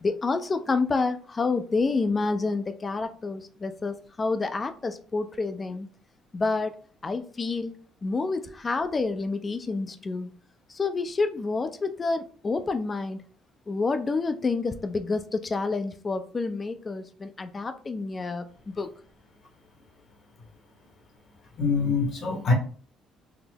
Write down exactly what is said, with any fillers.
They also compare how they imagine the characters versus how the actors portray them. But I feel movies have their limitations too. So we should watch with an open mind. What do you think is the biggest challenge for filmmakers when adapting a book? Mm, so I